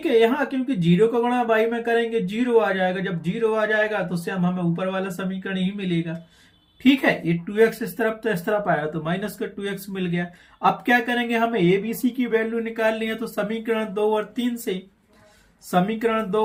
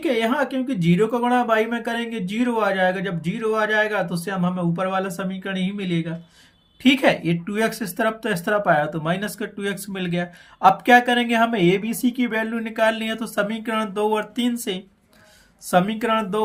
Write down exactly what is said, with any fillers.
है। यहाँ क्योंकि जीरो का गुणा बाई में करेंगे जीरो आ जाएगा, जब जीरो आ जाएगा तो उससे हम हमें ऊपर वाला समीकरण ही मिलेगा। ठीक है, ये टू एक्स इस तरफ तो इस तरफ आया तो माइनस का टू एक्स मिल गया। अब क्या करेंगे, हमें ए बी सी की वैल्यू निकालनी है, तो समीकरण दो और तीन से, समीकरण दो